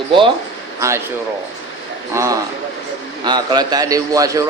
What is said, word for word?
Subuh Asyura. Ha. Ha, kalau tak ada buah Asyura